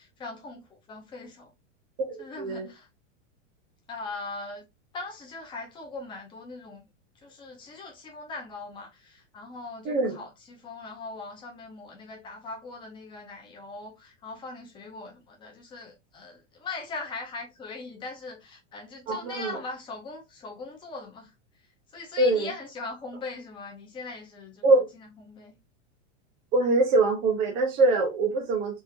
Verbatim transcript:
非常痛苦，非常费手，真的是，呃，当时就还做过蛮多那种，就是其实就是戚风蛋糕嘛，然后就烤戚风，然后往上面抹那个打发过的那个奶油，然后放点水果什么的，就是呃卖相还还可以，但是呃就就那样吧，手工手工做的嘛。所以所以你也很喜欢烘焙是吗？你现在也是就是经常烘焙？我很喜欢烘焙，但是我不怎么